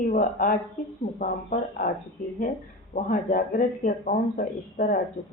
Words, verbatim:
वह आज किस मुकाम पर आ चुकी है, वहाँ जागृत या कौन सा स्तर आ चुका